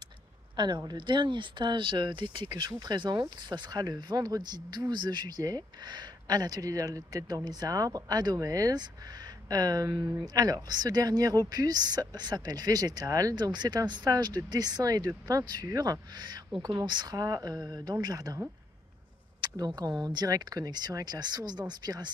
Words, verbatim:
Alors, le dernier stage d'été que je vous présente, ça sera le vendredi douze juillet à l'atelier de la tête dans les arbres à Domez. Euh, alors, ce dernier opus s'appelle Végétal, donc c'est un stage de dessin et de peinture. On commencera euh, dans le jardin, donc en directe connexion avec la source d'inspiration.